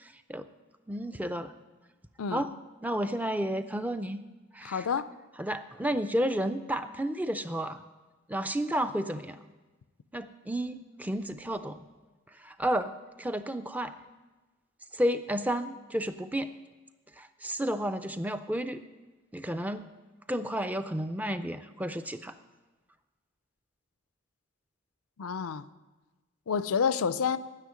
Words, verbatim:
有，嗯，学到了。好，嗯，那我现在也考考你。好的。好的，那你觉得人打喷嚏的时候啊，然后心脏会怎么样？那一停止跳动，二跳得更快，C 呃三就是不变，四的话呢就是没有规律，你可能更快，也有可能慢一点，或者是其他。啊，我觉得首先